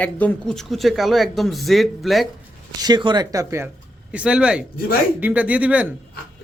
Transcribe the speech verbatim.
একদম কুচকুচে কালো, একদম জেড ব্ল্যাক শেখর একটা পেয়ার। ইসমাইল ভাই, জি ভাই, ডিমটা দিয়ে দিবেন?